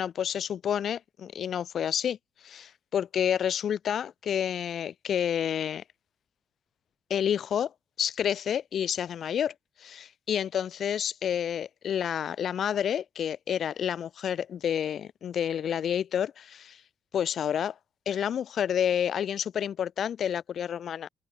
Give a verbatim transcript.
pues se supone, y no fue así, porque resulta que, que el hijo crece y se hace mayor. Y entonces eh, la, la madre, que era la mujer de, del Gladiator, pues ahora es la mujer de alguien súper importante en la curia romana.